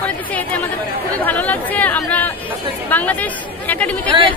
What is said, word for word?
করে দিচ্ছে, এতে আমাদের খুবই ভালো লাগছে। আমরা বাংলাদেশ একাডেমিতে